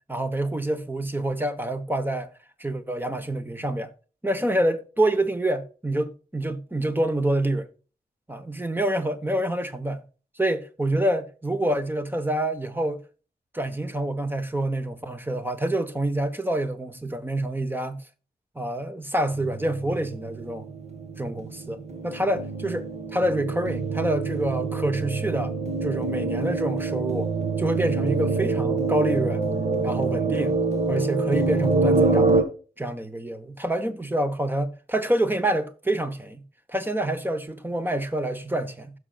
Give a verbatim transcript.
然后维护一些服务器或加把它挂在这个亚马逊的云上边。那剩下的多一个订阅，你就你就你就多那么多的利润啊，是没有任何没有任何的成本。所以我觉得，如果这个特斯拉以后转型成我刚才说的那种方式的话，它就从一家制造业的公司转变成了一家啊、呃、SaaS 软件服务类型的这种这种公司。那它的就是它的 recurring， 它的这个可持续的这种每年的这种收入，就会变成一个非常高利润，然后稳定，而且可以变成不断增长的这样的一个业务。它完全不需要靠它，它车就可以卖的非常便宜，它现在还需要去通过卖车来去赚钱。